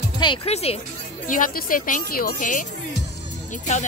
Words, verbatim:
Hey, Cruzy, you have to say thank you, okay? You tell them.